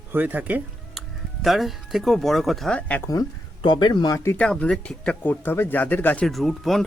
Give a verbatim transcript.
হয়ে থাকে। তার থেকেও বড় কথা, এখন টবের মাটিটা আপনাদের ঠিকঠাক করতে হবে। যাদের গাছের রুট বন্ড